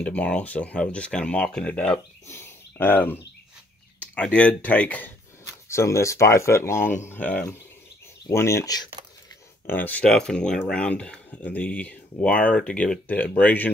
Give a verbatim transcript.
tomorrow, so I was just kind of mocking it up. Um, I did take some of this five foot long, um, one inch uh, stuff and went around the wire to give it the abrasion